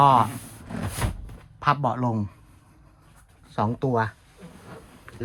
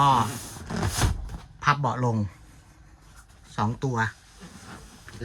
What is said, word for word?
ก็พับเบาะลงสองตัว